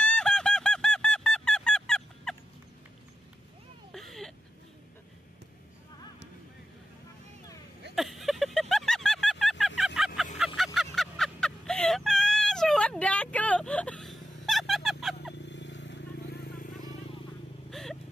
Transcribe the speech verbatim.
Sudah ke